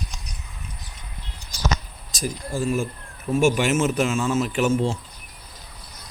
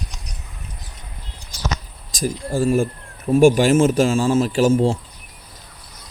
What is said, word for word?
சரி, அதுங்களை ரொம்ப பயமுறுத்த வேணாம், நம்ம கிளம்புவோம்.